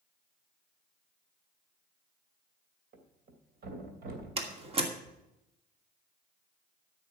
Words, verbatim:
(no speech)